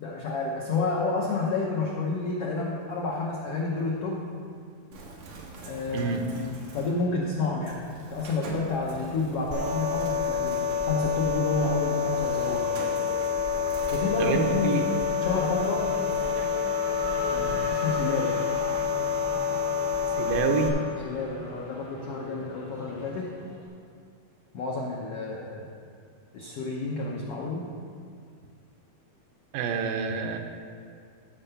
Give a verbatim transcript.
لا مش عارف، بس هو هو اصلا هتلاقي المشهورين ليه تقريبا اربع خمس اغاني دول التوب. آه فدول ممكن تسمعهم يعني. انت اصلا لو كتبت على اليوتيوب بعد خمسه توب دول هم اول خمسه. ودي برضه في شهر فتره اسمه سلاوي. سلاوي سلاوي ده برضه شهر جامد قوي الفتره اللي فاتت. معظم السوريين كانوا بيسمعوا له. آه